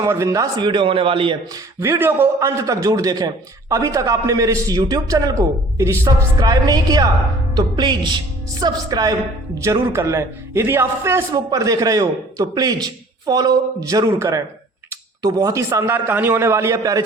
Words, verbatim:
और बिंदास वीडियो होने वाली है। वीडियो को अंत तक जरूर देखें। अभी तक आपने मेरे इस यूट्यूब चैनल को यदि सब्सक्राइब नहीं किया तो प्लीज सब्सक्राइब जरूर कर लें। यदि आप फेसबुक पर देख रहे हो तो प्लीज फॉलो जरूर करें। तो बहुत ही शानदार कहानी होने वाली है प्यारे